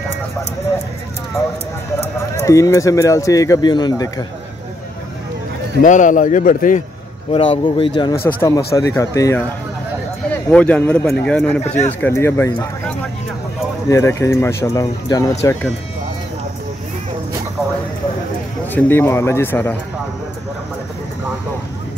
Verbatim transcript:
तीन में से मेरे ख्याल से एक अभी उन्होंने देखा है। बहरहाल आगे बढ़ते हैं और आपको कोई जानवर सस्ता मस्ता दिखाते हैं यार। वो जानवर बन गया, उन्होंने परचेज़ कर लिया भाई ने। ये देखें जी माशाल्लाह जानवर चेक कर, सिंधी माल है जी सारा।